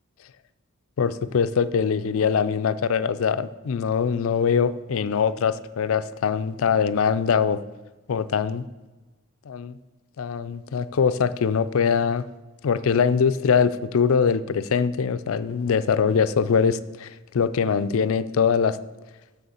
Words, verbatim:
Por supuesto que elegiría la misma carrera, o sea, no, no veo en otras carreras tanta demanda o, o tan, tan, tanta cosa que uno pueda, porque es la industria del futuro, del presente, o sea, el desarrollo de software es lo que mantiene todas las